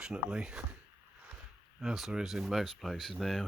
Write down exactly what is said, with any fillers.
unfortunately, as there is in most places now.